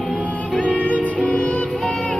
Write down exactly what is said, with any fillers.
(no speech)